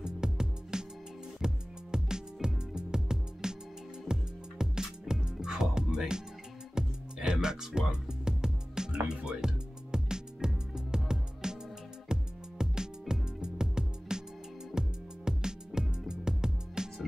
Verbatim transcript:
Oh mate, Air Max one, Blue Void.